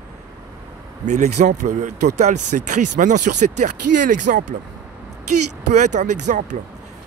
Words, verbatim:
Mais l'exemple total, c'est Christ. Maintenant, sur cette terre, qui est l'exemple? Qui peut être un exemple?